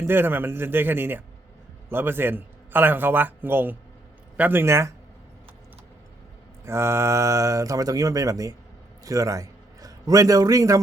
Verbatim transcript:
เรนเดอร์ทำไมมันเรนเดอร์แค่นี้เนี่ยร้อยเปอร์เซ็นต์อะไรของเขาวะงงแป๊บหนึ่งนะอ่าทำไมตรงนี้มันเป็นแบบนี้คืออะไร rendering ทำ